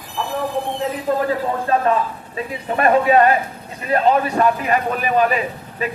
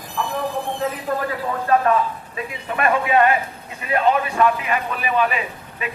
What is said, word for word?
हम लोगों को मुंगेली दो बजे पहुंचना था, लेकिन समय हो गया है, इसलिए और भी साथी हैं बोलने वाले।